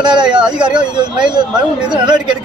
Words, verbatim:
அதிகாரிகள் இது மேல் மனு மீது நடவடிக்கை எடுக்க